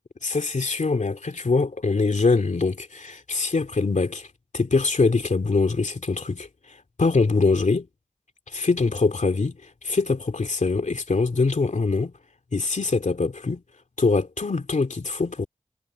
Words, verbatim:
Ça, c'est sûr, mais après, tu vois, on est jeune, donc si après le bac, t'es persuadé que la boulangerie, c'est ton truc, pars en boulangerie, fais ton propre avis, fais ta propre expéri- expérience, donne-toi un an, et si ça t'a pas plu, t'auras tout le temps qu'il te faut pour